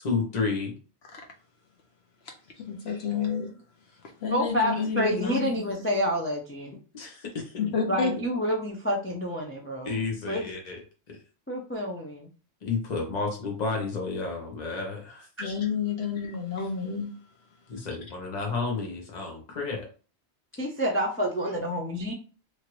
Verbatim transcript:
two, three. Real fast is crazy. He didn't even say all that, G. Like, you really fucking doing it, bro. He said it. Quit playing with me. He put multiple bodies on y'all, man. You don't even know me. He said one of the homies. Oh, crap. He said I fucked one of the homies, G.